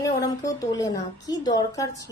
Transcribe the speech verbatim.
ওরম কেউ তোলে না, কি দরকার ছিল।